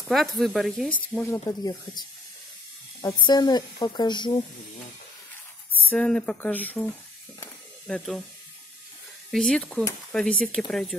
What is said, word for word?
Склад выбор есть, можно подъехать. А цены покажу. Цены покажу. Эту визитку. По визитке пройдет.